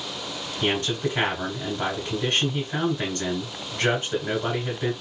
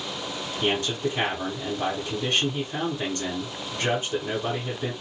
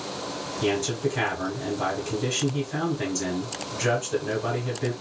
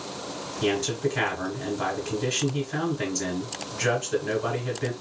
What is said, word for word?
He entered the cavern, and by the condition he found things in, judged that nobody had been